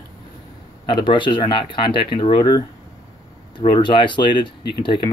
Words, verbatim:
Now the brushes are not contacting the rotor. The rotor's isolated. You can take them